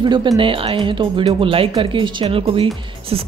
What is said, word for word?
video पे नए आए हैं तो वीडियो को लाइक करके इस चैनल को भी सब्सक्राइब